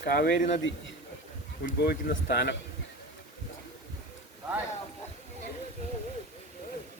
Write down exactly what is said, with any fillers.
കാവേരി നദി ഉത്ഭവിക്കുന്ന സ്ഥാനം